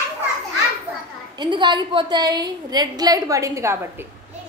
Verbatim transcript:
ఎందుకు ఆగిపోతాయి? Red light పడింది కాబట్టి.